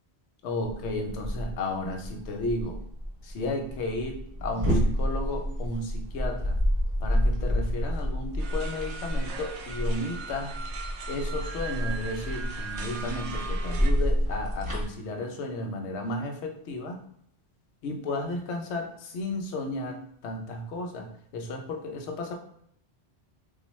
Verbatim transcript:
Ok, entonces ahora sí te digo, si hay que ir a un psicólogo o un psiquiatra para que te refieran algún tipo de medicamento y omitas esos sueños, es decir, un medicamento que te ayude a, a conciliar el sueño de manera más efectiva y puedas descansar sin soñar tantas cosas. Eso es porque eso pasa.